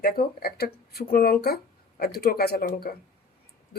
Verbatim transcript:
দেখো একটা শুকনো লঙ্কা আর দুটো কাঁচা লঙ্কা